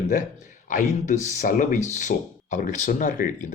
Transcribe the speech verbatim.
இந்த ஐந்து சலவை சோப் அவர்கள் சொன்னார்கள், இந்த